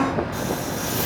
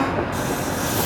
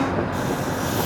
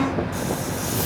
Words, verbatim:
(no speech)